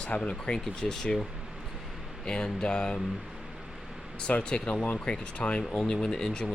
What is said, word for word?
having a crankage issue, and um, started taking a long crankage time only when the engine was